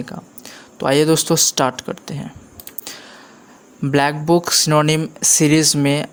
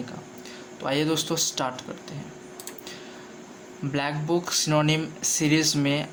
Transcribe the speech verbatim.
का। तो आइए दोस्तों स्टार्ट करते हैं। ब्लैक बुक सिनोनिम सीरीज़ में